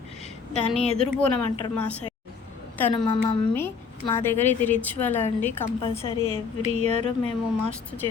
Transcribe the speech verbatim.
దాన్ని ఎదురు బోనం అంటారు మా సైడ్. తను మా మమ్మీ. మా దగ్గర ఇది రిచువల్ అండి, కంపల్సరీ ఎవ్రీ ఇయర్ మేము మస్తు